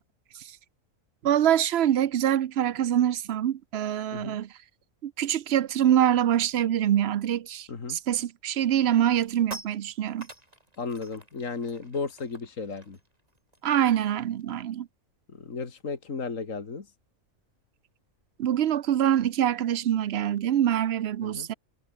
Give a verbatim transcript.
Valla şöyle güzel bir para kazanırsam Hı hı. eee, küçük yatırımlarla başlayabilirim ya. Direkt Hı hı. spesifik bir şey değil ama yatırım yapmayı düşünüyorum. Anladım. Yani borsa gibi şeyler mi? Aynen aynen aynen. Hmm, Yarışmaya kimlerle geldiniz? Bugün okuldan iki arkadaşımla geldim. Merve ve Hı hı. Buse.